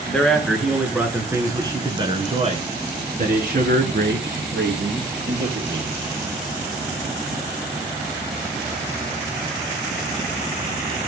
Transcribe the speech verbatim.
Thereafter, he only brought them things which he could better enjoy, that is, sugar, grapes, raisins, and bushel wheat.